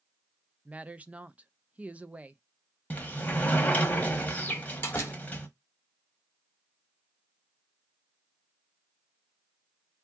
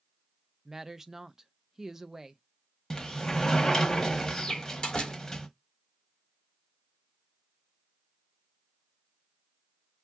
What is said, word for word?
Matters not. He is away.